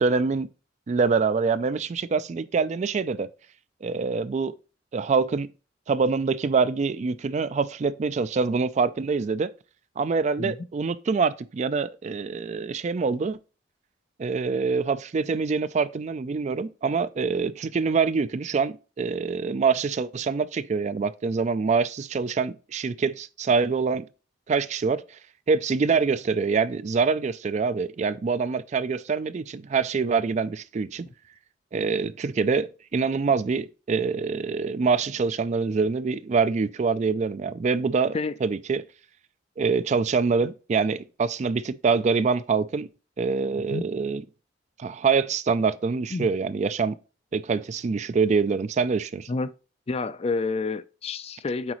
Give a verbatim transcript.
döneminle beraber yani Mehmet Şimşek aslında ilk geldiğinde şey dedi. E, bu e, halkın tabanındaki vergi yükünü hafifletmeye çalışacağız. Bunun farkındayız dedi. Ama herhalde unuttum artık ya da e, şey mi oldu? E, hafifletemeyeceğinin farkında mı bilmiyorum. Ama e, Türkiye'nin vergi yükünü şu an e, maaşlı çalışanlar çekiyor. Yani baktığın zaman maaşsız çalışan şirket sahibi olan kaç kişi var? Hepsi gider gösteriyor. Yani zarar gösteriyor abi. Yani bu adamlar kar göstermediği için, her şey vergiden düştüğü için e, Türkiye'de inanılmaz bir e, maaşlı çalışanların üzerinde bir vergi yükü var diyebilirim yani. Ve bu da Şey, tabii ki e, çalışanların yani aslında bir tık daha gariban halkın e, hayat standartlarını düşürüyor. Yani yaşam kalitesini düşürüyor diyebilirim. Sen ne düşünüyorsun? hı. Ya e, şey